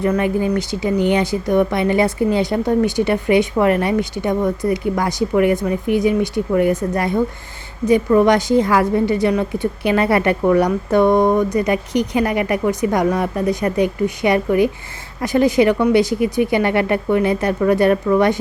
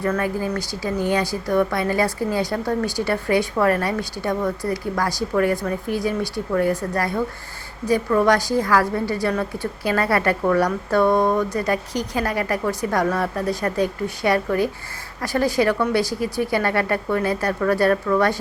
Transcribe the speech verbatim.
জন্য একদিন এই মিষ্টিটা নিয়ে আসি। তো ফাইনালি আজকে নিয়ে আসলাম। তবে মিষ্টিটা ফ্রেশ পড়ে নাই, মিষ্টিটা হচ্ছে কি বাসি পড়ে গেছে, মানে ফ্রিজের মিষ্টি পড়ে গেছে। যাই হোক, যে প্রবাসী হাজব্যান্ডের জন্য কিছু কেনাকাটা করলাম, তো যেটা কী কেনাকাটা করছি ভাবলাম আপনাদের সাথে একটু শেয়ার করি। আসলে সেরকম বেশি কিছুই কেনাকাটা করি নাই, তারপরে যারা প্রবাসী